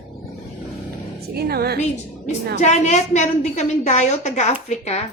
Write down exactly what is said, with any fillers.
Sige na nga. Miss Janet, meron din kaming dayo, taga-Africa.